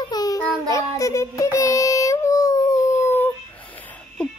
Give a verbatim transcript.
なんだ。